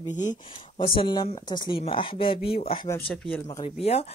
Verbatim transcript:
به وسلم تسليما. أحبابي وأحباب شبيه المغربية،